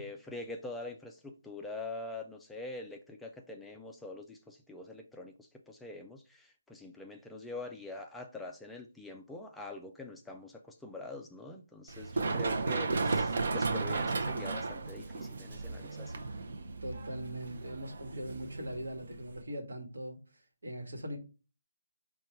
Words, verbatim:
friegue toda la infraestructura, no sé, eléctrica que tenemos, todos los dispositivos electrónicos que poseemos, pues simplemente nos llevaría atrás en el tiempo a algo que no estamos acostumbrados, ¿no? Entonces yo creo que la supervivencia sería bastante difícil en escenarios así. Totalmente. Hemos confiado mucho en la vida, en la tecnología, tanto en acceso a la